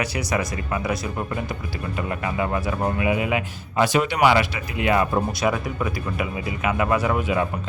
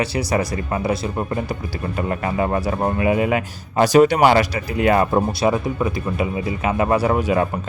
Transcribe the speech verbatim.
सरासरी पंधराशे रुपयेपर्यंत प्रति क्विंटलला कांदा बाजारभाव मिळालेला आहे। असे होते महाराष्ट्रातील या प्रमुख शहरातील प्रति क्विंटलमधील कांदा बाजारभाव। जर आपण